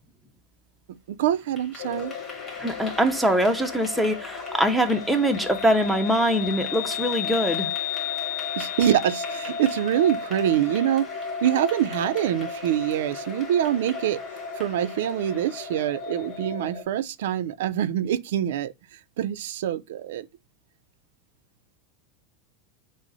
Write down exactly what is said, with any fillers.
Go ahead, I'm sorry. I- I'm sorry, I was just gonna say I have an image of that in my mind and it looks really good. Yes, it's really pretty. You know, we haven't had it in a few years. Maybe I'll make it for my family this year. It would be my first time ever making it, but it's so good.